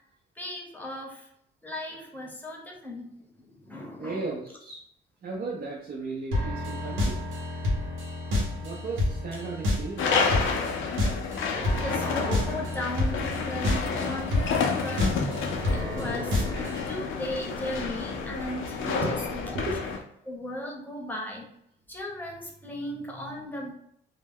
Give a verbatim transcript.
pace of life was so different. Laos. I've heard that's a really peaceful country. What was the standout experience? The slow down was two-day journey and just watching the world go by. Children's playing on the